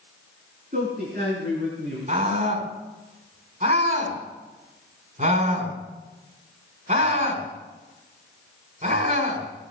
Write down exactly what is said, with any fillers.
Don't be angry with me. Ah! Ah! Ah! Ah! Ah!